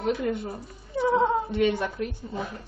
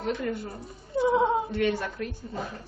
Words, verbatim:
Выгляжу. Дверь закрыть можно.